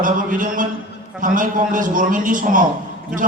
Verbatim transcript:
बिथांमोन थांनाय कंग्रेस गभर्नमेन्टनि समाव